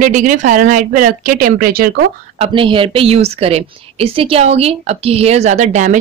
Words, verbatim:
अपने degree Fahrenheit पे रख के टेम्परेचर को अपने हेयर पे यूज करें। इससे क्या होगी, आपकी हेयर ज्यादा डैमेज